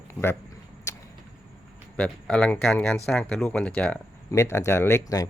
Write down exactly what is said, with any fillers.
แบบแบบอลังการงานสร้างแต่ลูกมันจะเม็ดอาจจะเล็กหน่อย